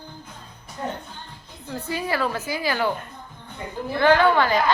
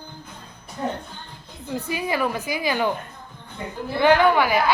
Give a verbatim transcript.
မစင်းကြလို့မစင်းကြလို့လောလောပါလေ